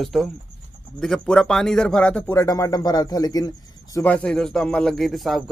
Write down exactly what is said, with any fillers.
दोस्तों देखिए पूरा पानी इधर भरा था, पूरा डमाडम भरा था, लेकिन सुबह से ही दोस्तों अम्मा लग गई थी साफ